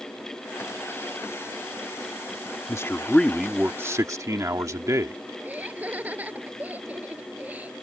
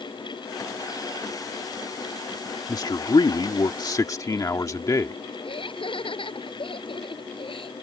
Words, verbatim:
Mister Greeley worked sixteen hours a day.